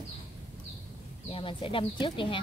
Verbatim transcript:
Giờ mình sẽ đâm trước đi ha.